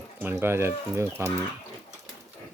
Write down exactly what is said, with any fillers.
มันก็จะเรื่องความ